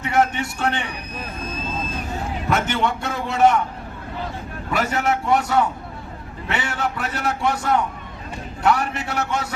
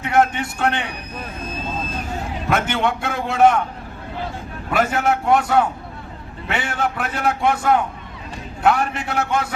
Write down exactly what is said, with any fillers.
తీసుకొని ప్రతి ఒక్కరూ కూడా ప్రజల కోసం, పేద ప్రజల కోసం, కార్మికుల కోసం